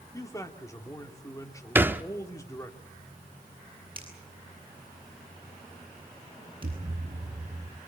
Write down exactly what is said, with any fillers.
Few factors are more influential than all these directly.